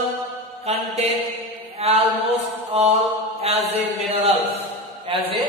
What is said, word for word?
contain almost all as a minerals as a